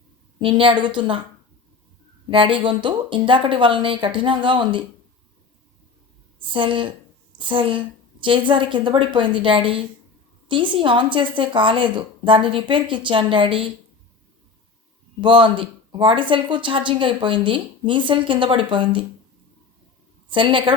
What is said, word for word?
నిన్నే అడుగుతున్నా. డాడీ గొంతు ఇందాకటి వల్లనే కఠినంగా ఉంది. సెల్ సెల్ చేజారి కింద పడిపోయింది డాడీ. తీసి ఆన్ చేస్తే కాలేదు, దాన్ని రిపేర్కి ఇచ్చాను డాడీ. బాగుంది, వాడి సెల్కు ఛార్జింగ్ అయిపోయింది, మీ సెల్ కింద పడిపోయింది. సెల్ని ఎక్కడ